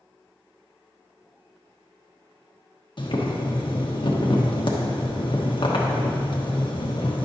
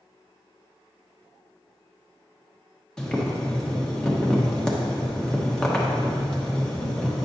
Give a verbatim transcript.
(no speech)